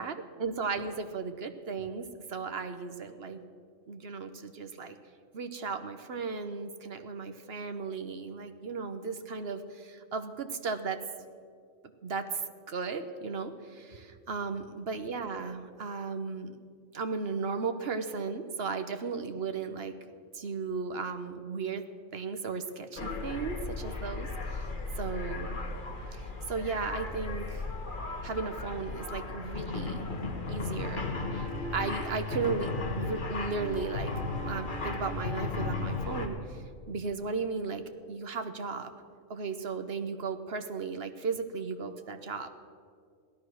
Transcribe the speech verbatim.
that, and so I use it for the good things. So I use it like, you know, to just like reach out my friends, connect with my family, like, you know, this kind of of good stuff that's that's good, you know. Um, but yeah, um, I'm a normal person, so I definitely wouldn't like do um, weird things or sketchy things such as those. So so yeah, I think having a phone is like really easier. I I couldn't li- literally like uh, think about my life without my phone. Because what do you mean? Like you have a job, okay? So then you go personally, like physically, you go to that job.